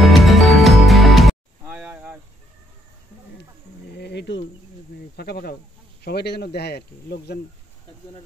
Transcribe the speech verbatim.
একটু ফাঁকা ফাঁকা সবাইটা যেন দেখায় আর কি লোকজন।